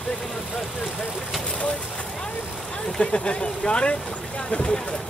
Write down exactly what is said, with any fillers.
Got it?